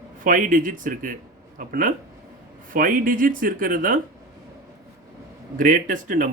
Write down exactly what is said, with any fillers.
Five digits இருக்குது அப்படின்னா five digits இருக்கிறது தான் கிரேட்டஸ்ட் நம்பர்.